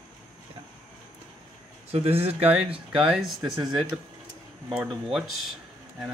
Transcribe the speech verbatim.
Yeah. So this is it, guys. Guys, this is it about the watch.